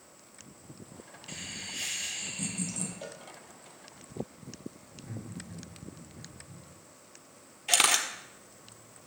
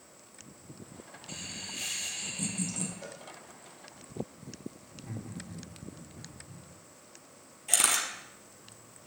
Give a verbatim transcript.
(no speech)